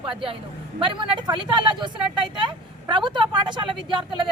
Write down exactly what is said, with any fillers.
ఉపాధ్యాయులు మరి మొన్నటి ఫలితాల్లో చూసినట్టయితే ప్రభుత్వ పాఠశాల విద్యార్థుల